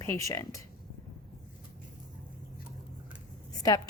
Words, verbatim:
patient. Step